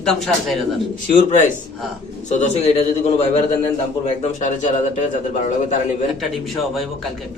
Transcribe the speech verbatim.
দাম সাড়ে চার হাজার শিওর প্রাইস। হ্যাঁ তো দর্শক এটা যদি কোনো ভাই ভাইরা নেন দাম পড়বে একদম সাড়ে চার হাজার টাকা। যাদের ভালো লাগবে তারা নেবেন। একটা ডিম সহ পাইবো কালকে।